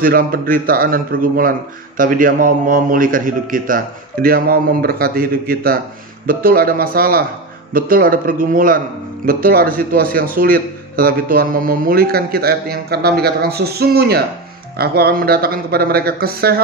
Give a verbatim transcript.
dalam penderitaan dan pergumulan, tapi Dia mau memulihkan hidup kita. Dia mau memberkati hidup kita. Betul ada masalah, betul ada pergumulan, betul ada situasi yang sulit, tetapi Tuhan mau memulihkan kita. Ayat yang keenam dikatakan, sesungguhnya Aku akan mendatangkan kepada mereka kesehatan